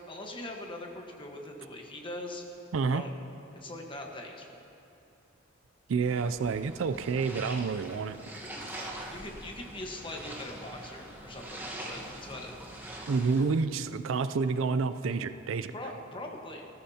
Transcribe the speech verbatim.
Unless you have another quirk to go with it the way he does, Uh-huh. um, it's like not that useful. Yeah, it's like it's okay, but I don't really want it. You could you could be a slightly better boxer or something, but that's about it. We just constantly be going off danger, danger. Pro- probably.